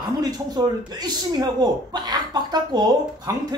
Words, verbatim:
아무리 청소를 열심히 하고 빡빡 닦고 광택